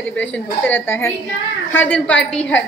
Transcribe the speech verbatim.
celebration होते रहता है, हर दिन पार्टी, हर